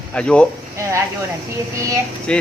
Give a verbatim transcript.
อายุเอออายุน่ะสี่สิบ